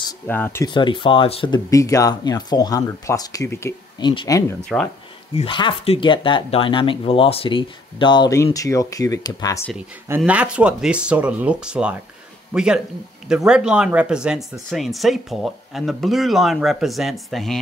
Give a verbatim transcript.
uh, two thirty-fives for the bigger, you know, four hundred plus cubic inch engines, right? You have to get that dynamic velocity dialed into your cubic capacity. And that's what this sort of looks like. We get the red line represents the C N C port, and the blue line represents the hand